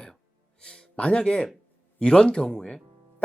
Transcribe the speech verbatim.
만약에 이런 경우에